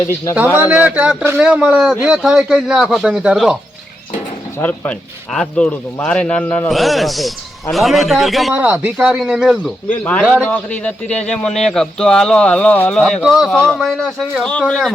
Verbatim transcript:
તમને ટ્રેક્ટર ને મળે જે થાય કઈ નાખો તમે તાર દો સરપંચ હાથ દોડું તું મારે નાના નાના અમે તમારા અધિકારી ને મેલ દો મારી નોકરી જતી રહે છે મને એક હપ્તો હાલો હાલો હાલો હપ્તો છ મહિના સુધી હપ્તો ને